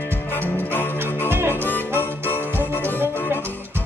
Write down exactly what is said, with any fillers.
(no speech)